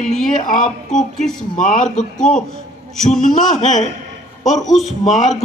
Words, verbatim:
लिए आपको किस मार्ग को चुनना है और उस मार्ग